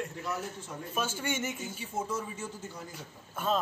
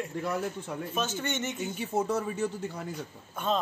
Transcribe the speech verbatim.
दिखा ले तू साले, फर्स्ट भी इन्हीं की, इनकी फोटो और वीडियो तू दिखा नहीं सकता। हाँ